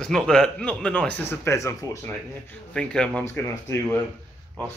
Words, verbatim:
It's not the not the nicest of beds, unfortunately. I think uh, Mum's going to have to uh, ask